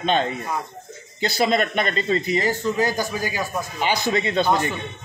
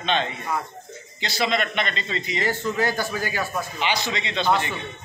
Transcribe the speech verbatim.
घटना है ये। हाँ। किस समय घटना घटित हुई थी ये? सुबह दस बजे के आसपास। आज सुबह की दस बजे की।